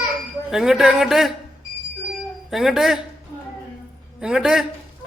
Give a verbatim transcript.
എങ്ങോട്ട് എങ്ങോട്ട് എങ്ങോട്ട് എങ്ങോട്ട്